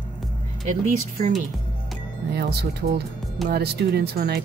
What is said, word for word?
At least for me. I also told a lot of students when I